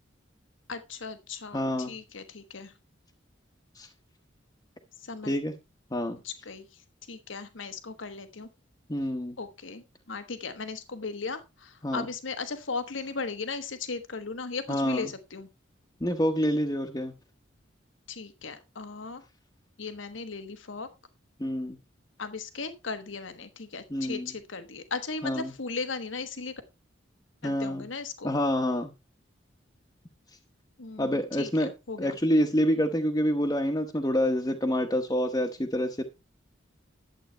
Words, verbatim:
अच्छा अच्छा। हाँ। ठीक है ठीक है। समझ ठीक है। हाँ। गई। ठीक है मैं इसको कर लेती हूँ। हम्म। ओके। हाँ ठीक है मैंने इसको बेल लिया। अब हाँ। इसमें अच्छा फॉक लेनी पड़ेगी ना, इससे छेद कर लूँ ना या कुछ भी ले हाँ। सकती हूँ? नहीं, फोक ले लीजिए और क्या है। ठीक है आ, ये मैंने ले ली फॉक। हम्म। अब इसके कर दिए मैंने, ठीक है छेद हम्म। छेद कर दिए। अच्छा ये मतलब हाँ। फूलेगा नहीं ना, इसीलिए करते होंगे हाँ। ना इसको। हाँ। हाँ। अब हम्म ठीक इसमें है हो गया। एक्चुअली इसलिए भी करते हैं क्योंकि अभी बोला है ना, इसमें थोड़ा जैसे टमाटर सॉस है अच्छी तरह से